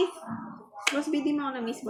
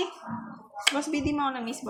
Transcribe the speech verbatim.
Mas bidi mo na miss